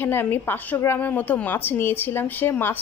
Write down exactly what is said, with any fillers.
এখানে আমি পাঁচশো গ্রামের মতো মাছ নিয়েছিলাম। সে মাছ